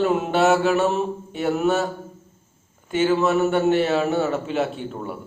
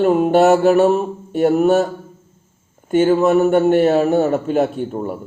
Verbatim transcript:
ഉണ്ടാകണം എന്ന തീരുമാനം തന്നെയാണ് നടപ്പിലാക്കിയിട്ടുള്ളത്.